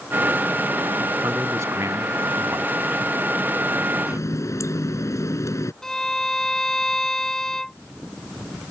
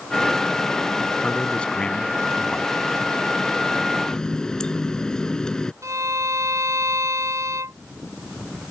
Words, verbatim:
Color was green and white.